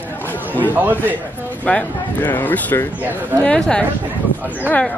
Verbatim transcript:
Mm. How was it? Right? Yeah, it was straight. Yeah, it's like. Alright.